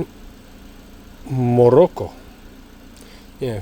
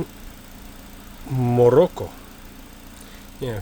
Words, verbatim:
Morocco. Yeah,